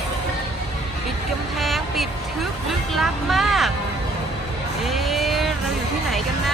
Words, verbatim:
ปิดกำแพงปิดทึบลึกลับมากเอ๊ะเราอยู่ที่ไหนกันนะ